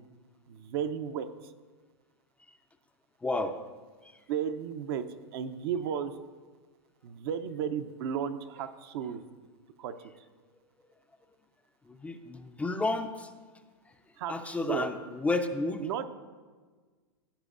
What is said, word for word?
very wet. Wow. Very wet, and give us very, very blunt hacksaws to cut it. Blunt hacksaws and wet wood? Not